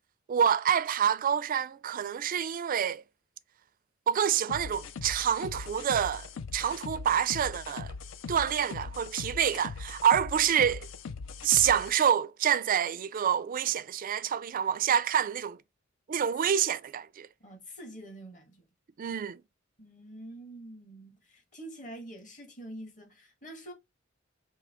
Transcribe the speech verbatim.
我爱爬高山，可能是因为我更喜欢那种长途的长途跋涉的锻炼感或者疲惫感，而不是享受站在一个危险的悬崖峭壁上往下看的那种那种危险的感觉。啊，刺激的那种感觉。嗯。嗯，听起来也是挺有意思。那说